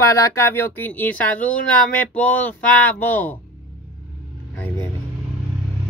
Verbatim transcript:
para Kaviokin y salúdame por favor. Ahí viene.